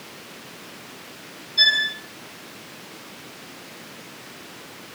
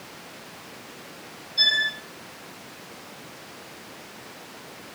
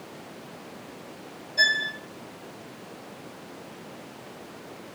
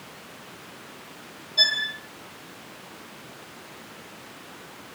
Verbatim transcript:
(no speech)